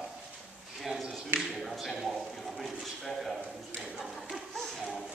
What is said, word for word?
hands this newspaper. I'm saying, well, you know, what do you expect out of a newspaper?